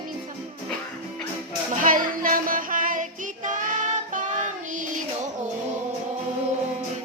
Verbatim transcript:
Mahal na mahal kita, Panginoon.